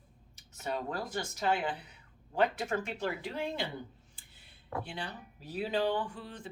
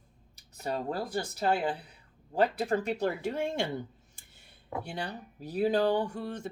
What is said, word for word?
So we'll just tell you what different people are doing, and, you know, you know who the